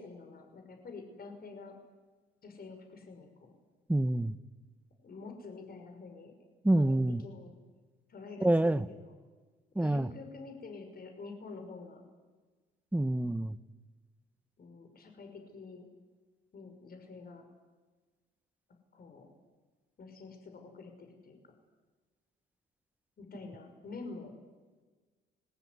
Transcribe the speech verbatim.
てるのが、なんかやっぱり男性が女性を複数にこうん。う、持つみたいな風にう一般んうん。的に捉えがちですええけど、ええ、なんかよくよく見てみると、や日本の方が、うん。うん、社会的に女性が、こう、の進出が遅れてるというか、みたいな面も